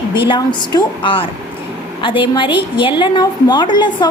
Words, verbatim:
belongs to R. அதே மாதிரி ln of modulus of